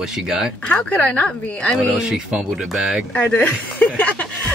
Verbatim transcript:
What she got? How could I not be? I oh, mean, no, she fumbled the bag. I did.